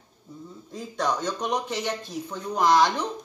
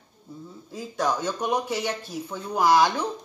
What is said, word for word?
Então, eu coloquei aqui, foi o alho,